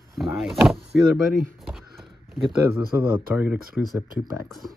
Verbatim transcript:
Nice. See there, buddy? Get this. This is a Target exclusive two packs.